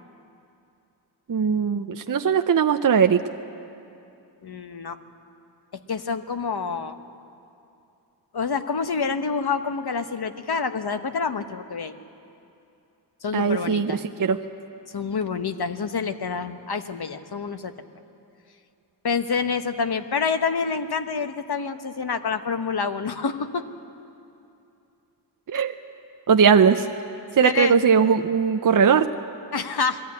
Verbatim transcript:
Mm, no son las que nos mostró Eric. Mm, No, es que son como, o sea, es como si hubieran dibujado como que la siluetica de la cosa. Después te la muestro porque ve ahí. Son Ay, súper sí, yo bonitas. sí quiero. Son muy bonitas y son celestes. las- Ay, son bellas, son unos suéteres. pues. Pensé en eso también, pero a ella también le encanta y ahorita está bien obsesionada con la Fórmula uno. Oh, diablos. ¿Será que le Tiene- consigue un, un corredor?